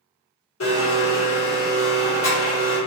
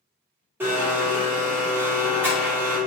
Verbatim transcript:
(no speech)